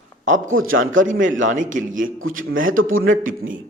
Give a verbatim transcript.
आपको जानकारी में लाने के लिए कुछ महत्वपूर्ण टिप्पणी।